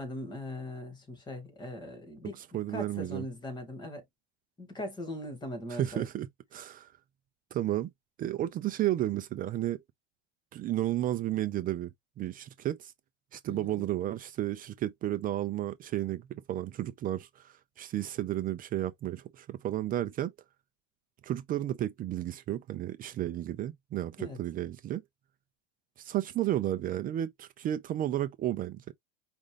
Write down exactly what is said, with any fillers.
izlemedim. Ee, şimdi şey ee, Çok bir, spoiler birkaç sezon vermeyeceğim. izlemedim. Evet. Birkaç sezonunu izlemedim, öyle söyleyeyim. Tamam. E, orada da şey oluyor mesela hani inanılmaz bir medyada bir, bir şirket. Hı İşte hı. babaları var. İşte şirket böyle dağılma şeyine giriyor falan. Çocuklar işte hisselerine bir şey yapmaya çalışıyor falan derken çocukların da pek bir bilgisi yok. Hani işle ilgili, ne Evet. yapacaklarıyla ilgili. Saçmalıyorlar yani ve Türkiye tam olarak o bence.